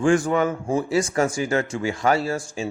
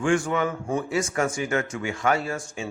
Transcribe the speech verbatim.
visual who is considered to be highest in